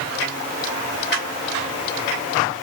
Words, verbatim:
(no speech)